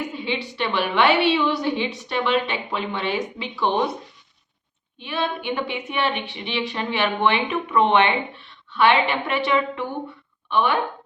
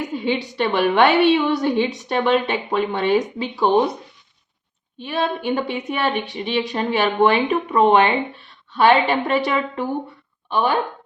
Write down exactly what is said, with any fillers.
heat stable. Why we use heat stable Taq polymerase? Because here in the P C R reaction we are going to provide higher temperature to our